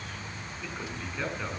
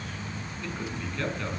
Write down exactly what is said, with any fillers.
It couldn't be kept out.